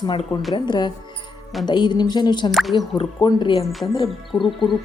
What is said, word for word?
ಮಾಡ್ಕೊಂಡ್ರಿ ಅಂದ್ರೆ ಒಂದು ಐದು ನಿಮಿಷ ನೀವು ಚೆನ್ನಾಗಿ ಹುರ್ಕೊಂಡ್ರಿ ಅಂತಂದ್ರೆ ಕುರು ಕುರು